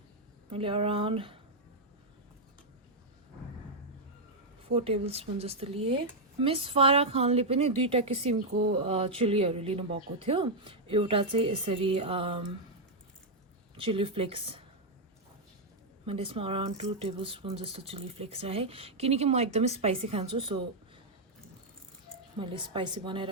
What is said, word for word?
Around four table spoon जस्तो लिए। Miss फारा खानले पनि दुईटा किसिमको चिलीहरू लिनुभएको थियो। एउटा चाहिँ यसरी चिली फ्लेक्स, मैले यसमा अराउन्ड टू टेबल स्पून जस्तो चिली फ्लेक्स राखेँ किनकि म एकदमै स्पाइसी खान्छु, सो मैले स्पाइसी बनाएर